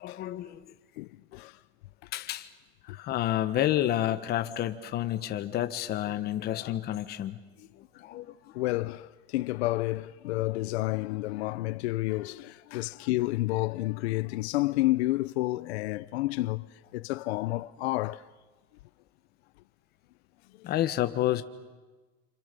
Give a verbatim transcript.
Uh, well uh, crafted furniture. That's uh, an interesting connection. Well, think about it, the design, the ma- materials, the skill involved in creating something beautiful and functional. It's a form of art. I suppose